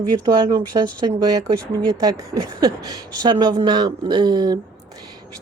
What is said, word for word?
wirtualną przestrzeń, bo jakoś mnie tak szanowna